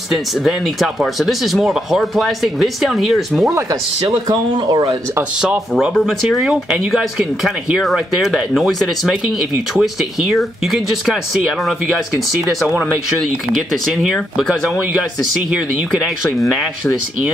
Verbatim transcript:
than the top part. So this is more of a hard plastic. This down here is more like a silicone or a, a soft rubber material, and you guys can kind of hear it right there, that noise that it's making. If you twist it here, you can just kind of see. I don't know if you guys can see this. I want to make sure that you can get this in here, because I want you guys to see here that you can actually mash this in.